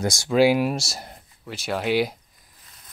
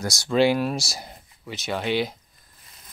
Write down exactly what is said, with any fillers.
The springs, which are here,